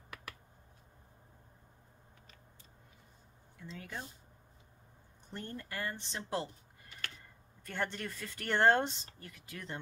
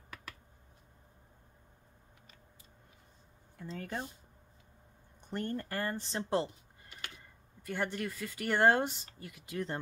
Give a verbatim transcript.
And there you go. Clean and simple. If you had to do fifty of those, you could do them